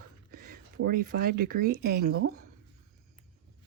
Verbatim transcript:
forty-five degree angle.